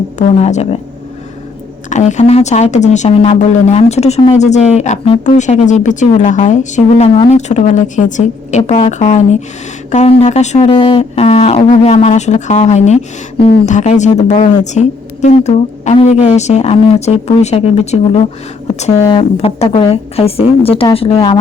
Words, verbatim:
পূরণ হয়ে যাবে। আর এখানে হচ্ছে আরেকটা জিনিস আমি না বললে না, আমি ছোটো সময় যে যে আপনার পুঁই শাকের যে বিচিগুলো হয় সেগুলো আমি অনেক ছোটোবেলায় খেয়েছি, এরপর আর খাওয়া হয়নি, কারণ ঢাকা শহরে ওভাবে আমার আসলে খাওয়া হয়নি, ঢাকায় যেহেতু বড় হয়েছি। কিন্তু আমেরিকায় এসে আমি হচ্ছে পুঁই শাকের বিচিগুলো হচ্ছে ভর্তা করে খাইছি, যেটা আসলে আমার